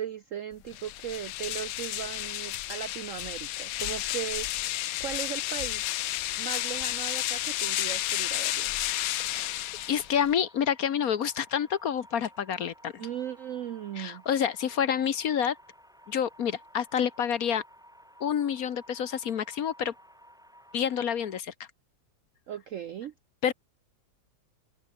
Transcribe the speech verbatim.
dicen tipo que Taylor Swift va a venir a Latinoamérica. Como que, ¿cuál es el país más lejano de acá que tendrías que ir a verlo? Y es que a mí, mira que a mí no me gusta tanto como para pagarle tanto. Mm, O sea, si fuera en mi ciudad, yo, mira, hasta le pagaría un millón de pesos así máximo, pero viéndola bien de cerca. ok.